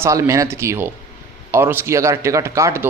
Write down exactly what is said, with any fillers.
साल मेहनत की हो और उसकी अगर टिकट काट दो